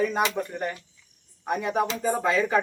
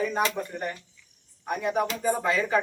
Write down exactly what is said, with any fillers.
नाग बसलेला आहे आणि आता आपण त्याला बाहेर काढ